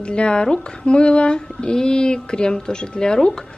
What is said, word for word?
для рук мыло и крем тоже для рук.